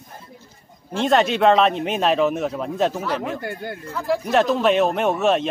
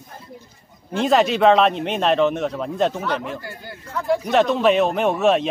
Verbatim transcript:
你在这边了，你没挨着那个是吧？你在东北没有？你在东北有没有饿？